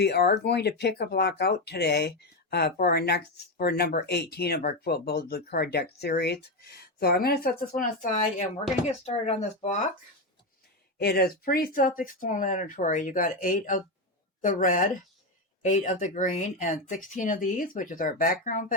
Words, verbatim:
We are going to pick a block out today uh, for our next, for number eighteen of our Quilt Build the card deck series. So I'm going to set this one aside and we're going to get started on this block. It is pretty self-explanatory. You got eight of the red, eight of the green, and sixteen of these, which is our background